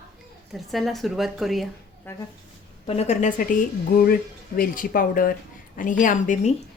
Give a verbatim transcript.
तर चला सुरुवात करूया. बघा, पण करण्यासाठी गूळ, वेलची पावडर आणि हे आंबे मी